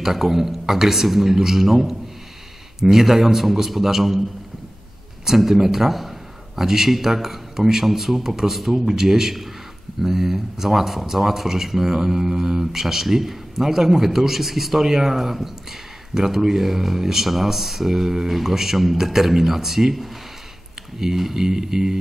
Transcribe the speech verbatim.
taką agresywną drużyną, nie dającą gospodarzom centymetra, a dzisiaj tak po miesiącu po prostu gdzieś yy, za łatwo, za łatwo żeśmy yy, przeszli. No ale tak mówię, to już jest historia. Gratuluję jeszcze raz yy, gościom determinacji i, i, i